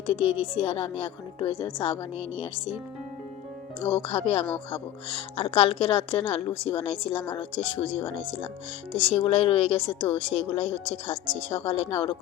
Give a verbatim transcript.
দিয়ে দিছি আর আমি এখন একটু চা বানিয়ে নিয়ে আসছি। ও খাবে আমিও খাবো। আর কালকে রাত্রে না লুচি বানাইছিলাম আর হচ্ছে সুজি বানাইছিলাম, তো সেগুলাই রয়ে গেছে, তো সেগুলাই হচ্ছে খাচ্ছি। সকালে না ওরকম